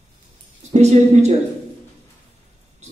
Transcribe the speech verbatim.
Special feature.